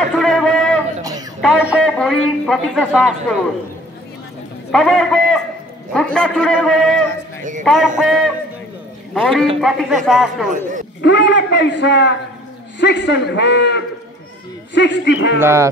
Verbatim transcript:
टाउको भुँडी प्रतिज्ञा सास गरोस् तपाईको खुट्टा चुडेर गयो टाउको भुँडी प्रतिज्ञा सास गरोस् पुरानो पैसा six and four sixty-four